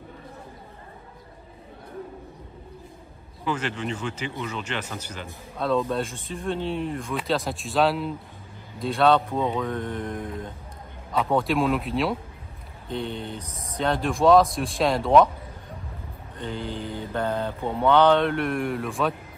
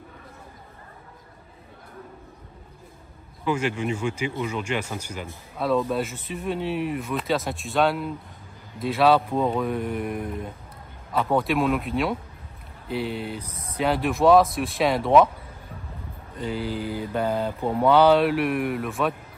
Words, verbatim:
Pourquoi vous êtes venu voter aujourd'hui à Sainte-Suzanne? Alors, ben, je suis venu voter à Sainte-Suzanne déjà pour euh, apporter mon opinion. Et c'est un devoir, c'est aussi un droit. Et ben, pour moi, le, le vote